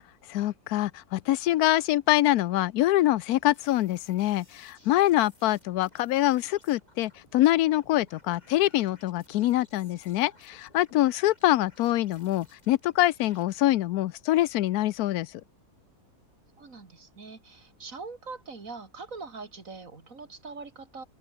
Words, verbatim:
そうか。私が心配なのは夜の生活音ですね。前のアパートは壁が薄くって、隣の声とかテレビの音が気になったんですね。あとスーパーが遠いのもネット回線が遅いのもストレスになりそうです。そうなんですね。遮音カーテンや家具の配置で音の伝わり方